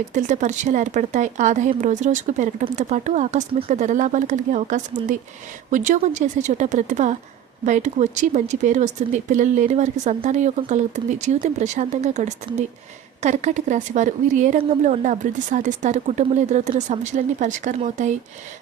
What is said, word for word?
వ్యక్తులతో పరిచయాలు ఏర్పడతాయి. ఆదాయం రోజు రోజుకు పెరగడంతో పాటు ఆకస్మిక ధనలాభాలు కలిగే అవకాశం ఉంది. ఉద్యోగం చేసే చోట ప్రతిభ బయటకు వచ్చి మంచి పేరు వస్తుంది. పిల్లలు లేని వారికి సంతాన యోగం కలుగుతుంది. జీవితం ప్రశాంతంగా గడుస్తుంది. కర్కాటక రాశి వారు వీరు ఏ రంగంలో ఉన్న అభివృద్ధి సాధిస్తారు. కుటుంబంలో ఎదురవుతున్న సమస్యలన్నీ పరిష్కారం అవుతాయి.